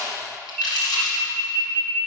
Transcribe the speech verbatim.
(no speech)